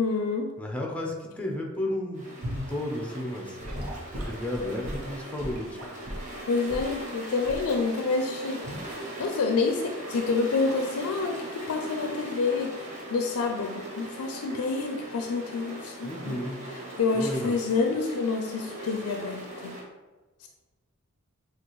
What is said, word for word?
Uhum. Na real, quase que T V por um todo, assim, mas T V aberta, como você falou, tipo. Pois é, eu também não, nunca mais assisti. Nossa, eu nem sei. Se tu me pergunta assim, ah, o que que passa na T V no sábado? Não faço ideia do que passa na T V no sábado. Uhum. Eu acho que faz anos que eu não assisto T V aberta.